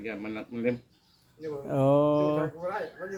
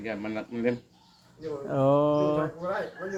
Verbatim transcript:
อย่ามันมันเล่มโอ้